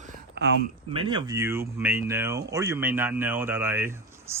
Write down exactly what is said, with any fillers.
Um, many of you may know, or you may not know, that I